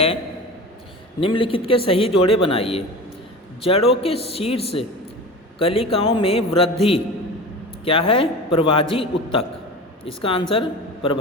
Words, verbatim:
निम्नलिखित के सही जोड़े बनाइए। जड़ों के शीर्ष कलिकाओं में वृद्धि क्या है? प्रवाजी उत्तक। इसका आंसर